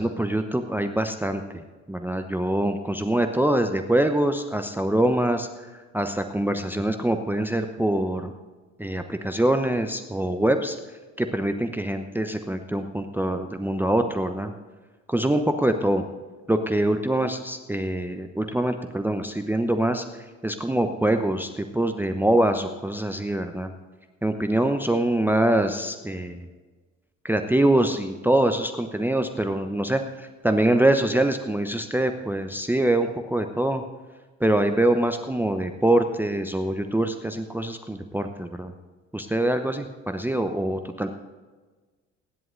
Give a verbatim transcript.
Por YouTube hay bastante, ¿verdad? Yo consumo de todo, desde juegos hasta bromas, hasta conversaciones como pueden ser por eh, aplicaciones o webs que permiten que gente se conecte de un punto del mundo a otro, ¿verdad? Consumo un poco de todo. Lo que últimamente, eh, últimamente, perdón, estoy viendo más es como juegos, tipos de MOBAs o cosas así, ¿verdad? En mi opinión son más eh, creativos y todos esos contenidos, pero no sé, también en redes sociales, como dice usted, pues sí veo un poco de todo, pero ahí veo más como deportes o youtubers que hacen cosas con deportes, ¿verdad? ¿Usted ve algo así, parecido o total?